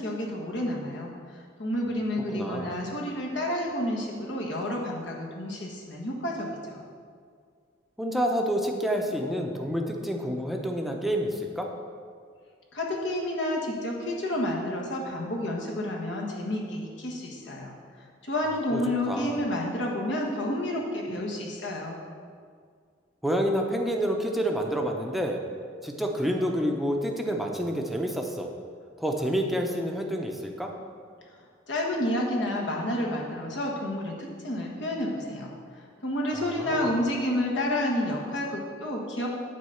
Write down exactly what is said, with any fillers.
기억에 더 오래 남아요. 동물 그림을 그렇구나. 그리거나 소리를 따라해보는 식으로 여러 감각을 동시에 쓰면 효과적이죠. 혼자서도 쉽게 할 수 있는 동물 특징 공부 활동이나 게임이 있을까? 카드 게임이나 직접 퀴즈로 만들어서 반복 연습을 하면 재미있게 익힐 수 있어요. 좋아하는 그거 동물로 좋다. 게임을 만들어 보면 더 흥미롭게 배울 수 있어요. 고양이나 펭귄으로 퀴즈를 만들어 봤는데 직접 그림도 그리고 특징을 맞히는 게 재밌었어. 더 재미있게 할 수 있는 활동이 있을까? 짧은 이야기나 만화를 만들어서 동물의 특징을 표현해 보세요. 동물의 소리나 아, 움직임을 따라하는 역할극도 기억